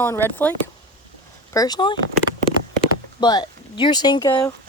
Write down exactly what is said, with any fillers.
on Red Flake, personally. But your Cinco